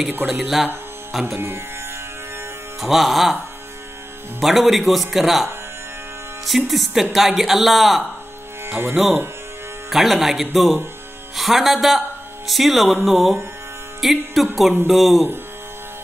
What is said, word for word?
ಕೊಡಲಿಲ್ಲ ಅಂತನು. ಅವ ಬಡವರಿಗೋಸ್ಕರ ಚಿಂತಿಸಿದ್ದಕ್ಕಾಗಿ ಅಲ್ಲ, ಅವನು ಕಳ್ಳನಾಗಿದ್ದು ಹಣದ ಚೀಲವನ್ನು ಇಟ್ಟುಕೊಂಡು